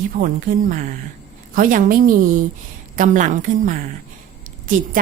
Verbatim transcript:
อิทธิพลขึ้นมาเขายังไม่มีกำลังขึ้นมาจิตใจ